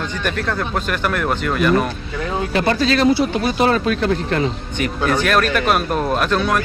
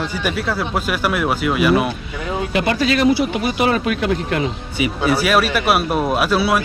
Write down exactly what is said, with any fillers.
Si te fijas, el puesto ya está medio vacío, ya uh-huh. no. Y aparte llega mucho autobús de toda la República Mexicana. Sí, en sí ahorita cuando hace un momento